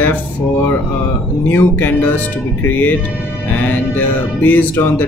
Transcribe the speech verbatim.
for uh, new candles to be created, and uh, based on the